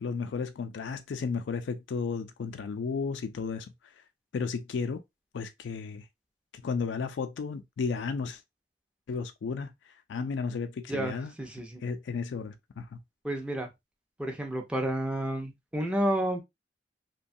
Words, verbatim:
los mejores contrastes, el mejor efecto contra luz y todo eso. Pero si quiero, pues que, que cuando vea la foto diga, ah, no se ve oscura, ah, mira, no se ve Ya, pixeleada, sí, sí, sí. en, en ese orden. Ajá. Pues mira, por ejemplo, para una